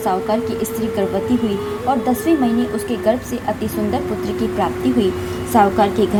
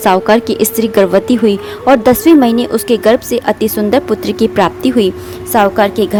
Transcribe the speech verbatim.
साहूकार की स्त्री गर्भवती हुई और दसवें महीने उसके गर्भ से अति सुंदर पुत्र की प्राप्ति हुई। साहूकार के घर